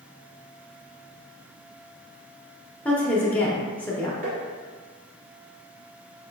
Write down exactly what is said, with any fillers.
That's his again, said the other.